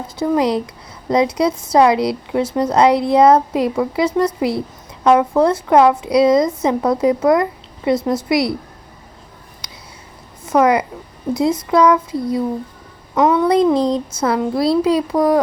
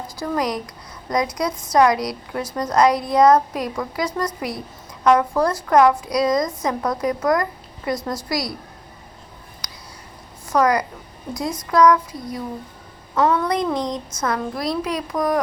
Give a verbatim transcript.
to make. Let's get started. Christmas idea: paper Christmas tree. Our first craft is simple paper Christmas tree. For this craft you only need some green paper